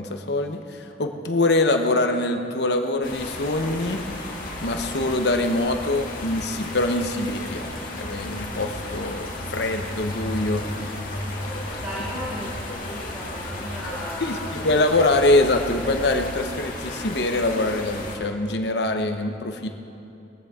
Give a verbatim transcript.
soldi, oppure lavorare nel tuo lavoro nei sogni ma solo da remoto, in, però in Siberia, in un posto freddo, buio. Sì, puoi lavorare, esatto, puoi andare a trasferirti in Siberia e lavorare da lì, cioè generare un profitto